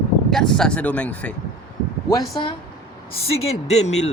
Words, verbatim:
Kat sa se domaine fait. Ouais ça, si gen deux mille